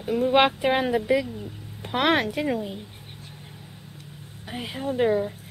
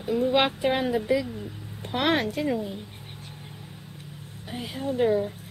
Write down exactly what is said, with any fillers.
we walked around the big pond, didn't we? I held her.